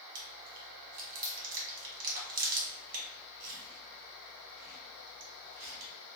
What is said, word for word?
(no speech)